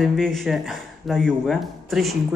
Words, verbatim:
Invece la Juve tre cinque